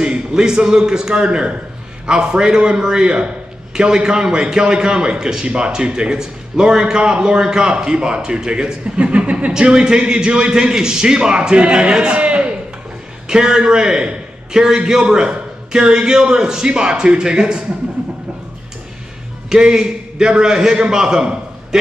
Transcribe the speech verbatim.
Lisa Lucas Gardner, Alfredo and Maria, Kelly Conway, Kelly Conway, because she bought two tickets. Lauren Cobb, Lauren Cobb, he bought two tickets. Julie Tinky, Julie Tinky, she bought two Yay! tickets. Karen Ray, Carrie Gilbreth, Carrie Gilbreth, she bought two tickets. Gay Deborah Higginbotham,